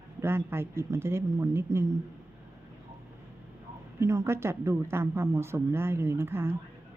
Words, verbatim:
ด้านปลายกีบมันจะได้หมุนๆนิดนึงพี่น้องก็จัดดูตามความเหมาะสมได้เลยนะคะ